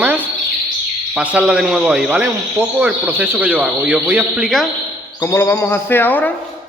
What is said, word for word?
más, pasarla de nuevo ahí, ¿vale? Un poco el proceso que yo hago. Y os voy a explicar cómo lo vamos a hacer ahora